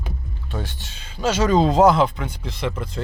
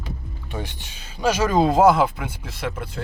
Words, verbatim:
Тобто, ну я ж говорю, увага, в принципі, все працює.